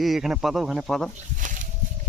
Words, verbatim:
এখানে পা দাও, ওখানে পা দাও।